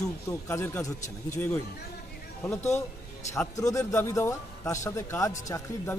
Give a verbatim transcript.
তো কাজের কাজ হচ্ছে না, কিছু এগোয়নি। ফলত ছাত্রদের দাবি দেওয়া, তার সাথে কাজ চাকরির দাবি